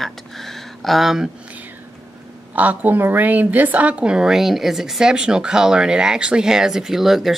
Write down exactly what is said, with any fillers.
Um, aquamarine. This aquamarine is exceptional color, and it actually has, if you look, there's